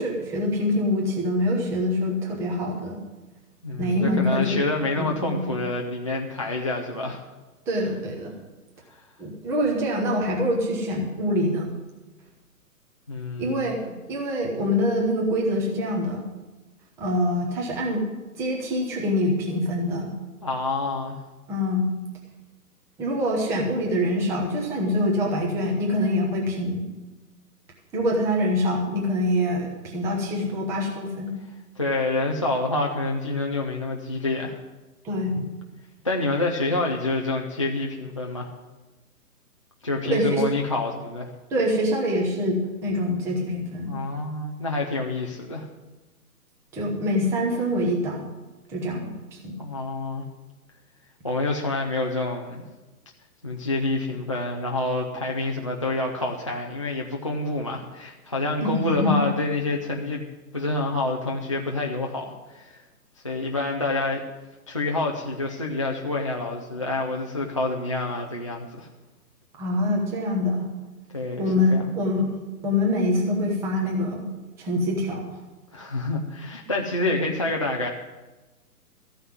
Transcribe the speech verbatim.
学学的平平无奇的，没有学的时候特别好的哪一门课。那可能学的没那么痛苦的里面排一下是吧？对的对的。如果是这样，那我还不如去选物理呢。嗯。因为因为我们的那个规则是这样的，呃，它是按阶梯去给你评分的。啊。嗯。如果选物理的人少，就算你最后交白卷，你可能也会评。如果他人少，你可能也评到七十多、八十多分。对，人少的话，可能竞争就没那么激烈。对。但你们在学校里就是这种阶梯评分吗？就是平时模拟考什么的。对，学校里也是那种阶梯评分。啊，那还挺有意思的。就每三分为一档，就这样评。哦。我们就从来没有这种什么阶梯评分，然后排名什么都要考察，因为也不公布嘛。好像公布的话，对那些成绩不是很好的同学不太友好，所以一般大家出于好奇就私底下去问一下老师，哎，我这次考怎么样啊？这个样子。啊，这样的。对，我们我们我们每一次都会发那个成绩条。但其实也可以猜个大概。